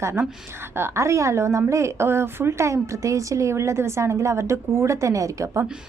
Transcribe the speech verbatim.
കാരണം അറിയാമല്ലോ നമ്മൾ ഫുൾ ടൈം പ്രത്യേകിച്ച് ലീവുള്ള ദിവസമാണെങ്കിൽ അവരുടെ കൂടെ തന്നെ ആയിരിക്കും. അപ്പം